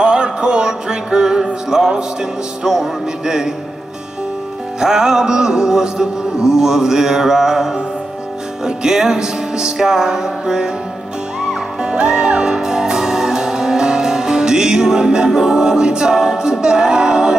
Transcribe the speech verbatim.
Hardcore drinkers lost in the stormy day. How blue was the blue of their eyes against the sky gray. Do you remember what we talked about?